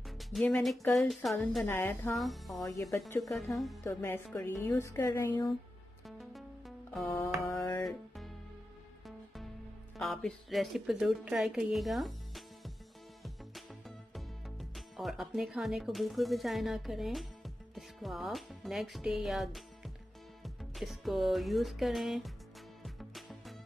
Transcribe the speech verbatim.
ये मैंने कल सालन बनाया था और ये बच चुका था तो मैं इसको रीयूज कर रही हूँ। और आप इस रेसिपी जरूर ट्राई करिएगा और अपने खाने को बिल्कुल भी ज़ाया ना करें। इसको आप नेक्स्ट डे या इसको यूज करें